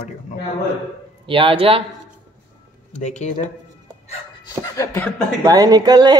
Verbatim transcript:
ये आजा, देखिए इधर भाई निकल रहे।